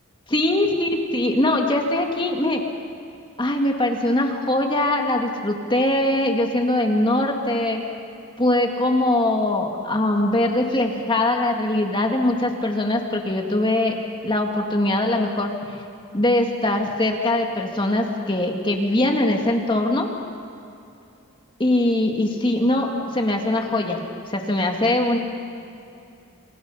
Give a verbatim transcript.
Sí, sí, sí. No, ya estoy aquí. Me, ay, me pareció una joya, la disfruté. Yo siendo del norte, pude como am, ver reflejada la realidad de muchas personas porque yo tuve la oportunidad a lo mejor de estar cerca de personas que, que vivían en ese entorno. Y, y sí, no, se me hace una joya. O sea, se me hace un,